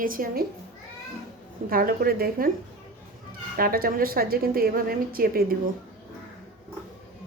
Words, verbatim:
নিয়েছি আমি, ভালো করে দেখুন কাঁটা চামচের সাহায্যে কিন্তু এভাবে আমি চেপে দিব।